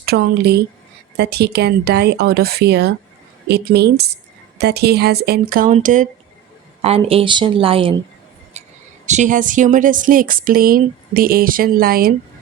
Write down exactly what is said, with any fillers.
strongly that he can die out of fear, it means that he has encountered an Asian lion. She has humorously explained the Asian lion